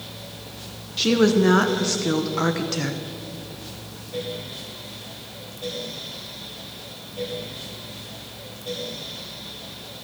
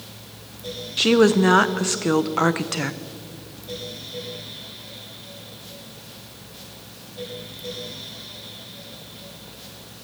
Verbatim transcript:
She was not a skilled architect.